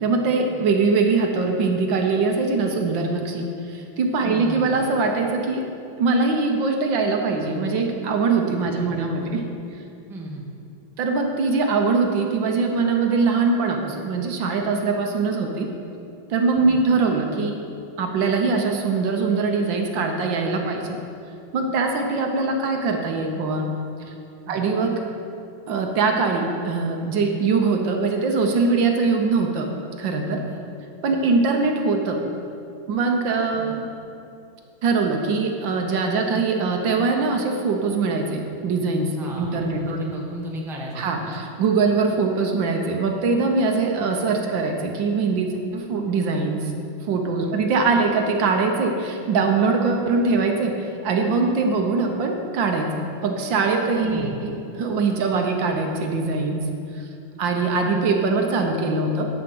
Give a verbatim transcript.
तर मग ते वेगळी-वेगळी हातावर मेहंदी काढलेली असायची ना सुंदर नक्षी. ती पाहिली की मला असं वाटायचं की मलाही ही गोष्ट यायला पाहिजे. म्हणजे एक आवड होती माझ्या मनामध्ये. हं. तर मग ती जी आवड होती ती माझ्या मनामध्ये लहानपणापासून म्हणजे शाळेत असल्यापासूनच होती. तर मग मी ठरवलं की आपल्यालाही अशा सुंदर-सुंदर डिझाईन्स काढता यायला पाहिजे. मग त्यासाठी आपल्याला काय करता येईल बुवा? आणि मग अ, त्या काळी अ, जे युग होतं म्हणजे ते सोशल मीडियाचं युग नव्हतं खरं तर. पण इंटरनेट होतं. मग अ, ठरवलं की अ, ज्या-ज्या काही अ, तेव्हा आहे ना असे फोटोज मिळायचे डिझाईन्स हां, इंटरनेटमध्ये. त्याच्यावरून बघून तुम्ही काढायचा हां, प्रयत्न केला. Googleवर फोटोज मिळायचे. मग ते ना मी असे अ, सर्च करायचे की मेहंदीचे फो डिझाईन्स, फोटोज. मग तिथे आले का ते काढायचे, डाउनलोड करून ठेवायचे आणि मग ते बघून आपण काढायचे. मग शाळेतही हं. वहीच्या मागे काढायचे डिझाईन्स आणि आधी पेपरवर चालू केलं होतं.